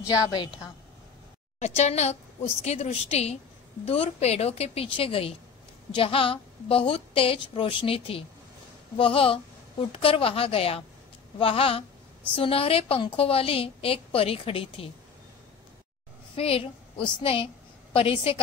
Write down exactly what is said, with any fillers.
जा बैठा। अचानक उसकी दृष्टि दूर पेड़ों के पीछे गई, जहां बहुत तेज रोशनी थी। वह उठकर वहां गया। वहां सुनहरे पंखों वाली एक परी खड़ी थी। फिर उसने परी से